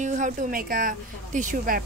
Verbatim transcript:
you how to make a tissue paper.